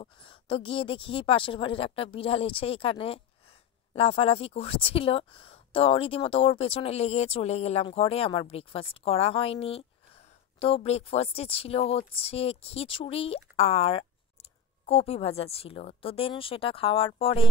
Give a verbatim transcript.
তো গিয়ে দেখি পাশের বাড়ির একটা বিড়াল এসে এখানে লাফালাফি করছিল। তো রীতিমতো ওর পেছনে লেগে চলে গেলাম ঘরে। আমার ব্রেকফাস্ট করা হয়নি। তো ব্রেকফাস্টে ছিল হচ্ছে খিচুড়ি আর কপি ভাজা ছিল। তো দেন সেটা খাওয়ার পরে